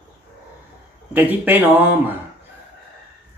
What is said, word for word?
Đây tí bé nó mà